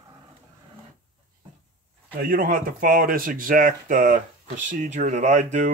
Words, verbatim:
Now, you don't have to follow this exact uh, procedure that I do.